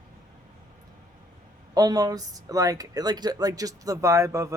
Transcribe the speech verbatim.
almost like like like just the vibe of